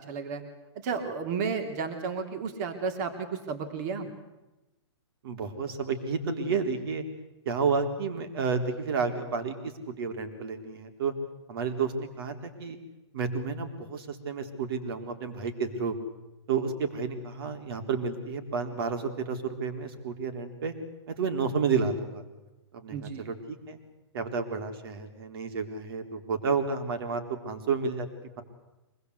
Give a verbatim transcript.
अच्छा लग रहा है। अच्छा अ, मैं जानना चाहूँगा कि उस यात्रा से आपने कुछ सबक लिया? बहुत सबक ये तो लिए देखिए, क्या हुआ कि मैं अ, देखिए फिर आगे बारी की स्कूटी अब रेंट पे लेनी है, तो हमारे दोस्त ने कहा था कि मैं तुम्हें ना बहुत सस्ते में स्कूटी दिलाऊँगा अपने भाई के थ्रू। तो उसके भाई ने कहा यहाँ पर मिलती है ब बारह सौ तेरह सौ रुपए में स्कूटियाँ रेंट पे, मैं तुम्हें नौ सौ में दिला दूँगा। हमने कहा जी। चलो ठीक है, क्या पता बड़ा शहर है, नई जगह है तो होता होगा, हमारे वहाँ तो पाँच सौ में मिल जाती थी।